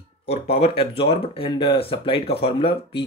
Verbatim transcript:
और power absorb and supplied का formula P